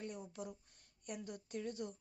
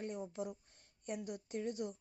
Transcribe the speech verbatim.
ಒಬ್ಬರು ಎಂದು ತಿಳಿದು